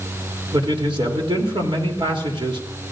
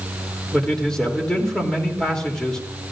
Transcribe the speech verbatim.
But it is evident from many passages